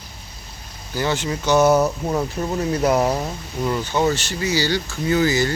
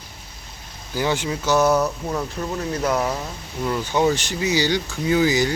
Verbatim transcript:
안녕하십니까, 호남 털보입니다. 오늘 사월 십이일 금요일